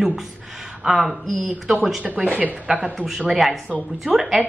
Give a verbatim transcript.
люкс. И кто хочет такой эффект, как от туши L'Oréal So Couture, это